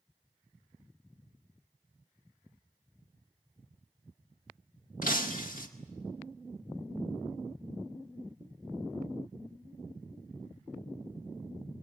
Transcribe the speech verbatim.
(no speech)